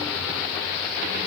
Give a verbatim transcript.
(no speech)